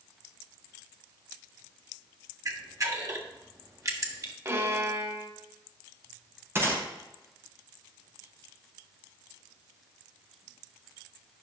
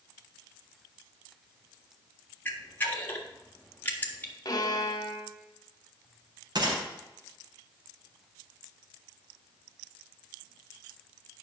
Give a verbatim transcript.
(no speech)